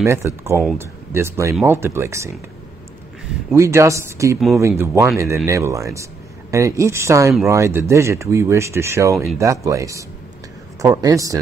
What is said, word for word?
method called display multiplexing. We just keep moving the one in the enable lines, and each time write the digit we wish to show in that place. For instance,